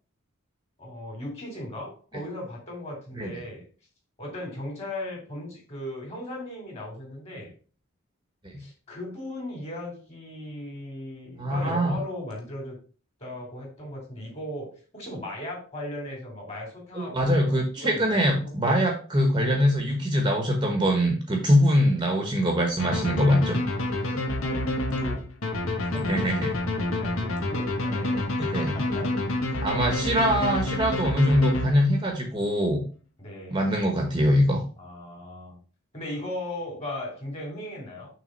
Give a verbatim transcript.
어, 유퀴즈인가? 네. 거기서 봤던 것 네네. 같은데, 어떤 경찰 범죄, 그 형사님이 나오셨는데, 네. 그분 이야기가 아, 영화로 만들어졌다고 했던 것 같은데, 이거 혹시 뭐 마약 관련해서 막 마약 그, 소탕하고 맞아요. 그, 그런 최근에 내용인가요? 마약 그 관련해서 유퀴즈 나오셨던 분, 그 두 분 나오신 거 말씀하시는 거 맞죠? 네. 아마 실화, 실화도 어느 정도 반영해가지고 네. 만든 것 같아요, 이거. 아, 근데 이거가 굉장히 흥행했나요?